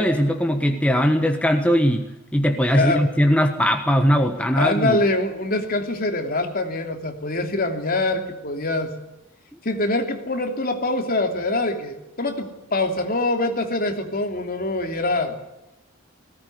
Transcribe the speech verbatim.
siento como que te daban un descanso y, y te podías ir a hacer unas papas, una botana. Ándale, un, un descanso cerebral también, o sea, podías ir a miar, que podías, sin tener que poner tú la pausa, o sea, era de que, toma tu pausa, no, vete a hacer eso, todo el mundo, no, y era,